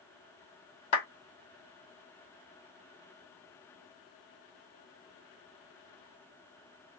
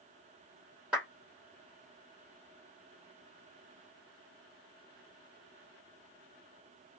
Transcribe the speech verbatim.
(no speech)